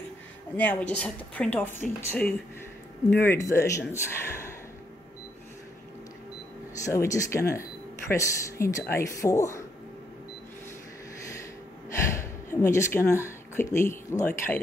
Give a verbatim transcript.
Now we just have to print off the two mirrored versions. So we're just going to press into A four. And we're just going to quickly locate it.